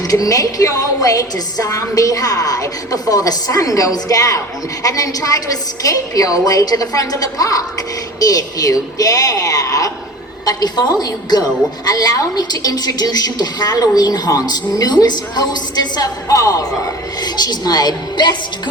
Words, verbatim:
to make your way to Zombie High before the sun goes down, and then try to escape your way to the front of the park, if you dare. But before you go, allow me to introduce you to Halloween Haunt's newest hostess of horror. She's my best